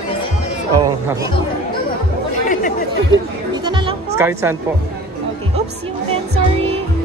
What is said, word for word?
Oo nga. Dito na lang po. Scarlet Sand po. Okay. Oops, yung pen, sorry.